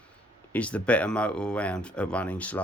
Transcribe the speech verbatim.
is the better motor around at running slow.